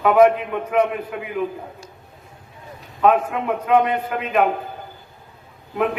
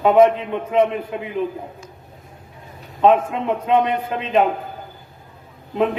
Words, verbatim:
बाबा जी मथुरा में सभी लोग, आश्रम मथुरा में सभी डांस मंदिर